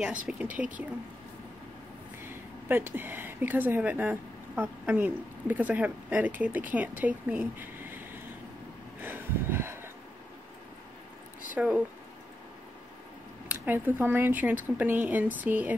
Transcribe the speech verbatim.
Yes, we can take you. But because I have Aetna, I mean, because I have Medicaid, they can't take me. So I have to call my insurance company and see if